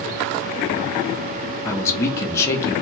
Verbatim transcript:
I was weak and shaky.